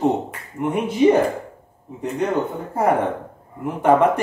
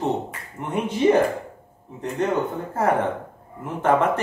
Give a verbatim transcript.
pô, não rendia, entendeu? Eu falei, cara, não tá batendo.